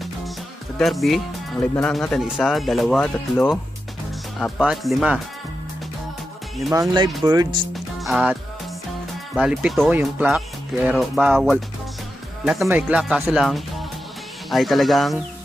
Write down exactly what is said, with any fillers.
Sa derby, ang live na lang natin isa, dalawa, tatlo, apat, lima. Limang live birds at bali pito yung clock, pero bawal lahat na may clock, kaso lang ay talagang